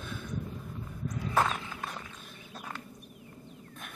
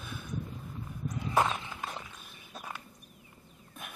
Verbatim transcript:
(no speech)